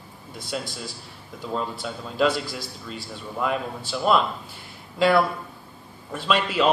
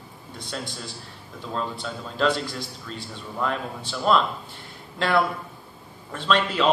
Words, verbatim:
the senses that the world inside the mind does exist, that reason is reliable, and so on. Now, this might be all